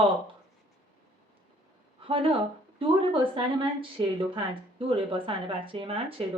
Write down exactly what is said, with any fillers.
حالا دور با سن من چهل و پنج، دور با سن بچه من چهل و